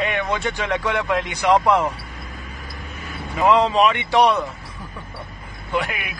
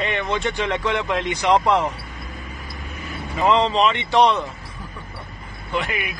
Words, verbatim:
Eh, muchachos, la cola para el hisopado. Nos vamos a morir todos.